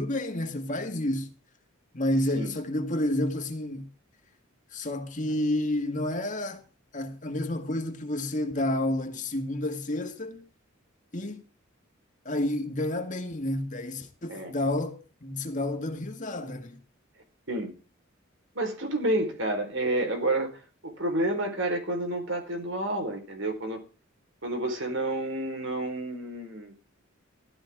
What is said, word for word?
Tudo bem, né? Você faz isso. Mas é, só que deu, por exemplo, assim, só que não é a, a mesma coisa do que você dar aula de segunda a sexta e aí ganhar bem, né? Daí você dá aula, você dá aula dando risada, né? Sim. Mas tudo bem, cara. É, agora, o problema, cara, é quando não tá tendo aula, entendeu? Quando, quando você não, não